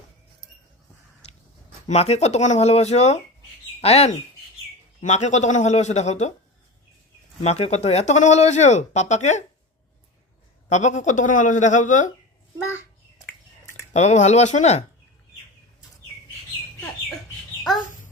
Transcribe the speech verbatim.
মাকে কতখানি ভালোবাসো আয়ান? মাকে কতখানি ভালোবাসো দেখাও তো। মাকে কত এতখানি ভালোবাসো? পাপাকে পাপাকে কতখানি ভালোবাসো দেখাও তো। পাপাকে ভালোবাসো না?